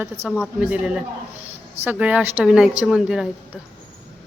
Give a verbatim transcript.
त्याचं महात्म्य दिलेलं आहे. सगळे अष्टविनायकचे मंदिर आहेत तिथं.